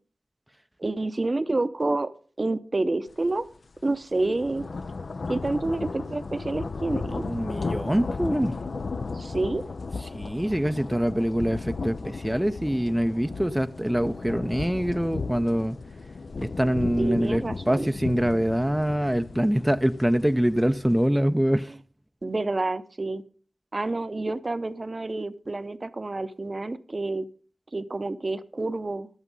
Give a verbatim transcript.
Y si no me equivoco, Interestelar, no sé qué tantos efectos especiales tiene. Un millón, pues. ¿Sí? Sí, sí, casi toda la película de efectos especiales y no he visto, o sea, el agujero negro, cuando están en, en el Tienes espacio razón. sin gravedad, el planeta, el planeta que literal son olas, weón. ¿Verdad? Sí. Ah, no, y yo estaba pensando en el planeta como al final, que, que como que es curvo.